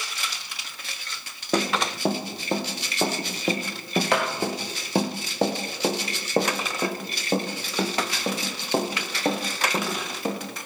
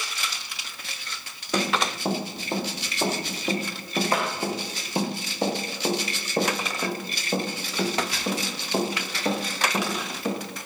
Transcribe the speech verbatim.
(no speech)